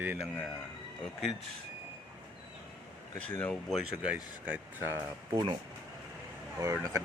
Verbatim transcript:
ng uh, orchids kasi nabubuhay siya guys kahit sa puno or naka